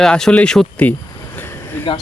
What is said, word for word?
আসলেই সত্যি।